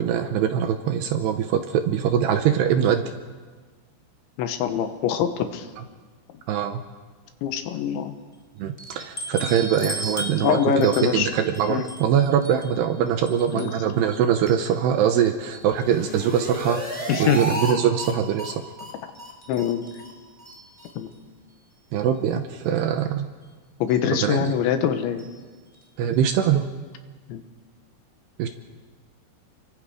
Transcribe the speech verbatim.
لا احنا بينا علاقة كويسة، وهو بيفضفض بيفضفض لي على فكرة، ابنه قدي. ما شاء الله، وخطب. اه. ما شاء الله. مم. فتخيل بقى يعني هو ان هو يكون كده عقبالك يا واخدين باشا. نتكلم مع بعض. مم. والله يا رب يا احمد، عقبالنا ان شاء الله طبعا، معانا ربنا يرزقنا الذريه الصالحه، قصدي اول حاجه الزوجه الصالحه، ويرزقنا الزوجه الصالحه الذريه الصالحه. مم. يا رب يعني ف وبيدرسوا ربنا يعني يعني ولاده ولا ايه؟ آه، بيشتغلوا. مم.